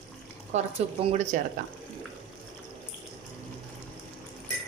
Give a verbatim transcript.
കുറച്ച് ഉപ്പും കൂടി ചേർക്കാം.